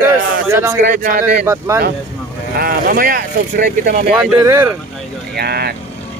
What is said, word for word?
subscribe natin. Batman. Ah, mamaya subscribe kita mamaya. Wanderer. Ayan.